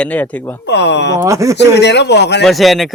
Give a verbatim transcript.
เนี่ยถือบ่บ่ชื่อเดียวแล้วบอกกันเลยบ่เชนเนี่ย